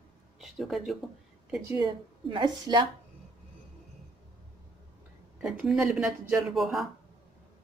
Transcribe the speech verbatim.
شفتوا كتجيكم كتجي معسله. كنتمنى البنات تجربوها.